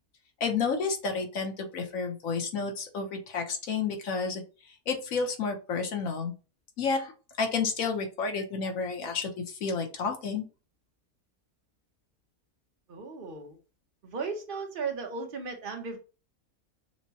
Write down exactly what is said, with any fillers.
I've noticed that I tend to prefer voice notes over texting because it feels more personal. Yet, I can still record it whenever I actually feel like talking. Oh, voice notes are the ultimate ambi-